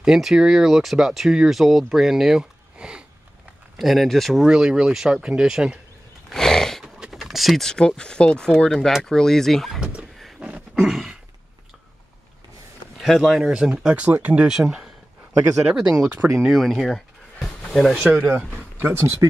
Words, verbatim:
Interior looks about two years old, brand new, and in just really, really sharp condition. Seats fo fold forward and back real easy. Headliner is in excellent condition. Like I said, everything looks pretty new in here. And I showed, uh, got some speakers.